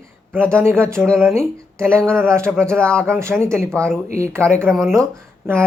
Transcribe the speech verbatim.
ప్రధానిగా చూడాలని తెలంగాణ రాష్ట్ర ప్రజల ఆకాంక్ష అని తెలిపారు. ఈ కార్యక్రమంలో